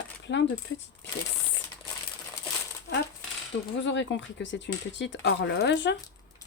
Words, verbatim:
plein de petites pièces. Hop. Donc vous aurez compris que c'est une petite horloge.